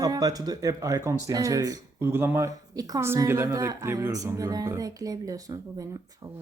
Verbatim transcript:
Apply to the app icons yani evet. şey uygulama İkonlarına simgelerine de ekleyebiliyoruz onu diyorum. İkonlarına da ekleyebiliyorsunuz. Bu benim favorim.